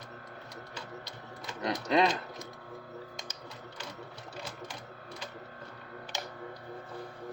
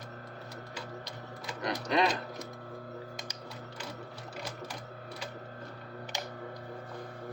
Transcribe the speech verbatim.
Mm-mm.